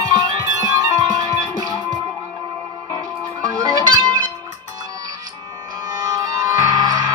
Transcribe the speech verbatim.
(no speech)